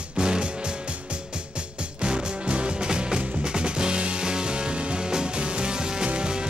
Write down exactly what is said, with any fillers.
(no speech)